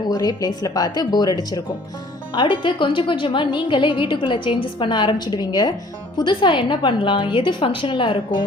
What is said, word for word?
ஒரே பிளேஸில் பார்த்து போர் அடிச்சிருக்கும். அடுத்து கொஞ்சம் கொஞ்சமாக நீங்களே வீட்டுக்குள்ளே சேஞ்சஸ் பண்ண ஆரம்பிச்சிடுவீங்க. புதுசாக என்ன பண்ணலாம், எது ஃபங்க்ஷனலாக இருக்கும்,